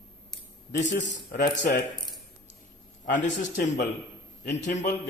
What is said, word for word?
This is ratchet and this is thimble. In thimble